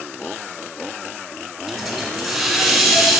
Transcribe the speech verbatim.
(no speech)